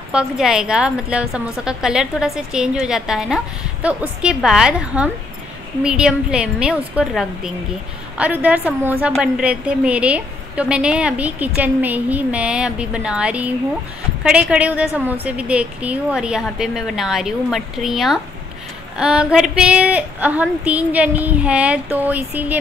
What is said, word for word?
पक जाएगा, मतलब समोसा का कलर थोड़ा सा चेंज हो जाता है ना, तो उसके बाद हम मीडियम फ्लेम में उसको रख देंगे। और उधर समोसा बन रहे थे मेरे, तो मैंने अभी किचन में ही मैं अभी बना रही हूँ, खड़े खड़े उधर समोसे भी देख रही हूँ और यहाँ पे मैं बना रही हूँ मठरियाँ। घर पे हम तीन जनी हैं तो इसीलिए